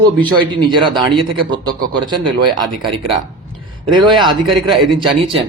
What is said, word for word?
বিষয়টি নিজেরা দাঁড়িয়ে থেকে প্রত্যক্ষ করেছেন রেলওয়ে আধিকারিকরা রেলওয়ে আধিকারিকরা এদিন জানিয়েছেন